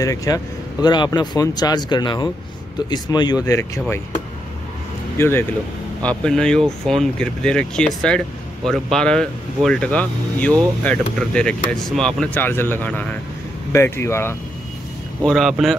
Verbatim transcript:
दे रखा। अगर अपना फ़ोन चार्ज करना हो तो इसमें यो दे रखा भाई, यो देख लो आपने यो फ़ोन ग्रिप दे रखी है इस साइड और बारह वोल्ट का यो एडाप्टर दे रखा है जिसमें आपने चार्जर लगाना है बैटरी वाला। और आपने